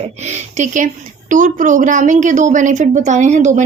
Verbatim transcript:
ठीक है। Tour programming के दो बेनिफिट बताने हैं। दो